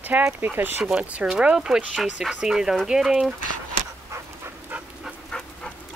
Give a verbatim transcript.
Tack because she wants her rope, which she succeeded on getting.